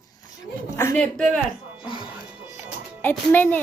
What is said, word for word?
Anne epe ver. Etme ne?